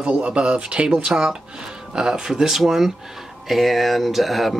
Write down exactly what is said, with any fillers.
level above tabletop uh, for this one, and um,